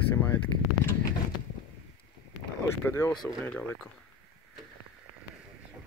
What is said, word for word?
si majetky. Ale už pred Jovou sú už nedaleko.